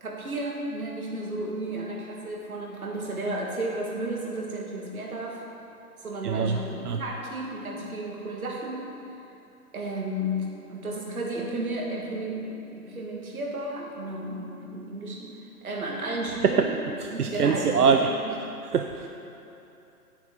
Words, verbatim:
kapieren, ne? Nicht nur so irgendwie an der Klasse vorne dran, dass der Lehrer erzählt, was Müll ist und dass der nicht ins Meer darf, sondern ja, Menschen ja. interaktiv mit ganz vielen coolen Sachen. Ähm, und das ist quasi implementierbar, genau, im Englischen, ähm, an allen Schulen. Ich kenn's so arg.